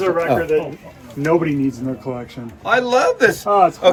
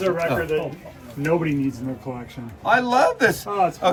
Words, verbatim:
The record oh. that nobody needs in their collection. I love this. Oh, it's